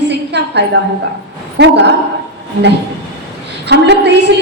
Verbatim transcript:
से क्या फायदा होगा? होगा नहीं। हम लोग तो इसलिए